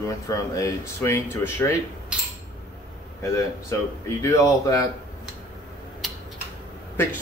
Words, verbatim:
We went from a swing to a straight, and then so you do all that. Pick